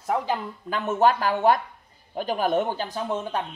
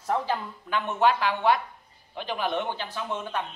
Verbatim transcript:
sáu trăm năm mươi oát, ba mươi oát. Nói chung là lưỡi một trăm sáu mươi nó tầm